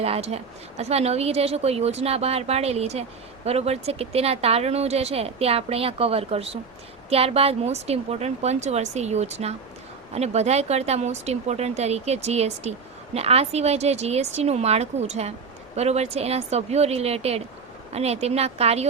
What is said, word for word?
છે અથવા નવી જે છે કોઈ યોજના બહાર પાડેલી છે, બરોબર છે, કે તેના તારણો જે છે તે આપણે અહીંયા કવર કરશું. ત્યારબાદ મોસ્ટ ઇમ્પોર્ટન્ટ પંચવર્ષીય યોજના અને બધાય કરતાં મોસ્ટ ઇમ્પોર્ટન્ટ તરીકે જીએસટી. અને આ સિવાય જે જીએસટીનું માળખું છે, બરોબર છે, એના સભ્યો રિલેટેડ અને તેમના કાર્યો